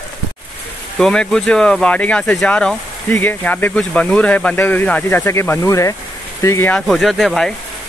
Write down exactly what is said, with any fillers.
तो मैं कुछ वाड़े के यहाँ से जा रहा हूँ, ठीक है। यहाँ पे कुछ बनूर है, बंदे नाची चाचा के बनूर है, ठीक है। यहाँ खोजत है भाई,